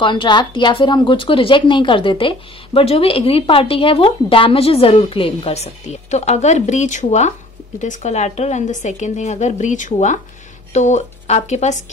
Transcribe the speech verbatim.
Contract या फिर हम गुड्स को रिजेक्ट नहीं कर देते, बट जो भी एग्रीड पार्टी है वो डैमेजेस जरूर क्लेम कर सकती है। तो अगर ब्रीच हुआ, it is collateral and the second thing, अगर ब्रीच हुआ तो आपके पास